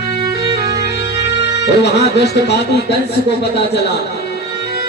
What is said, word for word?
और वहां दुष्ट पापी कंस को पता चला